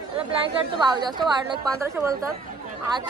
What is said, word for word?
ब्लँकेटचा भाव जास्त वाढले, पंधराशे बोलतात. आज